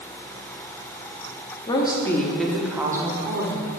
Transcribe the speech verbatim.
Roast beef is a cause of